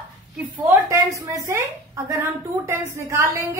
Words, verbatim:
कि four tens में से अगर हम टू टेंस निकाल लेंगे